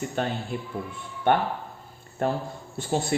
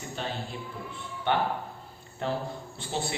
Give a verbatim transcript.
se está em repouso, tá? Então, os conceitos